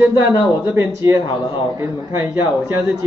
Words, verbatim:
现在呢，我这边接好了哈，给你们看一下，我现在是接。